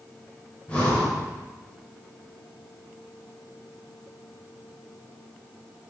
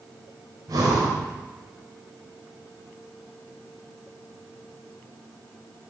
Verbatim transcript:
(no speech)